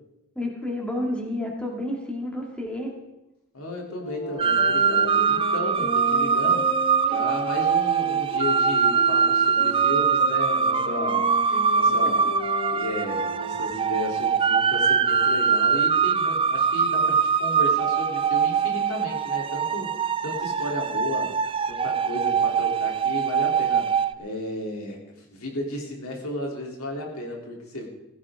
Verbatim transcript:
Oi, Fê, bom dia. Tô bem sim, você? Ah, eu tô bem também, obrigado. Então, eu tô te ligando para mais um, um dia de papo sobre filmes, né? Nossa, nossa, é, nossas ideias sobre filme tá sendo muito legal e tem, mu- acho que dá pra gente conversar sobre filme infinitamente, né? Tanto, tanta história boa, tanta coisa pra trocar aqui, vale a pena. É, vida de cinéfilo às vezes vale a pena, porque você